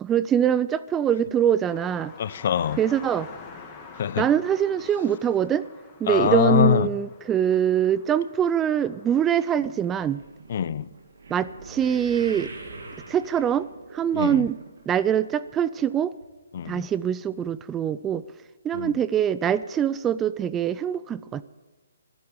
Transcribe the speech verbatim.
그리고 지느러미 쫙 펴고 이렇게 들어오잖아. 어. 그래서 나는 사실은 수영 못하거든? 근데 아, 이런 그 점프를 물에 살지만 음, 마치 새처럼 음, 한번 날개를 쫙 펼치고 음. 다시 물속으로 들어오고 이러면 음. 되게 날치로서도 되게 행복할 것 같아.